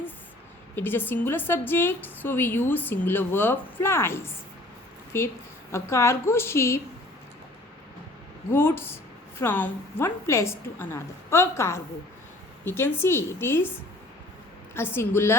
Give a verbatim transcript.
It is a singular subject, so we use singular verb flies. Fifth, a cargo ship goods from one place to another. A cargo. We can see it is a singular